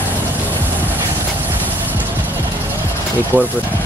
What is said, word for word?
एक और